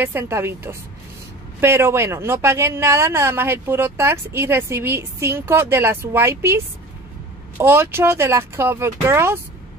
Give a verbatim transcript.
centavitos. Pero bueno, no pagué nada, nada más el puro tax. Y recibí cinco de las Wipes, ocho de las CoverGirls,